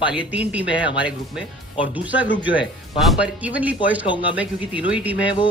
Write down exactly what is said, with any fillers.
ये तीन टीमें हैं हमारे ग्रुप में, और दूसरा ग्रुप जो है वहां पर इवनली पॉइज्ड कहूंगा मैं, क्योंकि तीनों ही टीमें हैं वो